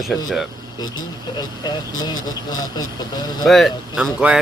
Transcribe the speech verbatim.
Shut up. But I'm glad